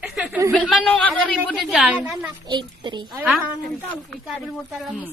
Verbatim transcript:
Bilman nung ang karibo na dyan. eight three. Ha?